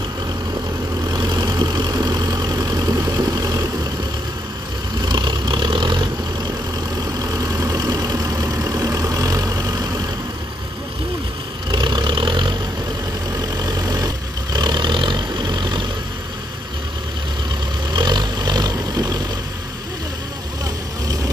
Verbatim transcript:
(no speech)